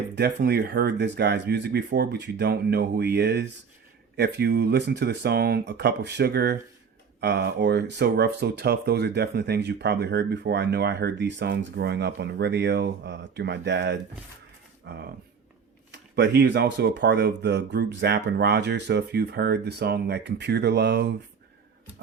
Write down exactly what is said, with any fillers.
I've definitely heard this guy's music before, but you don't know who he is. If you listen to the song A Cup of Sugar uh, or So Rough, So Tough, those are definitely things you've probably heard before. I know I heard these songs growing up on the radio uh, through my dad. Uh, but he was also a part of the group Zapp and Roger. So if you've heard the song like Computer Love,